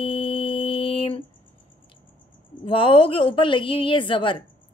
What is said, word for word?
wow के ऊपर लगी हुई है जबर,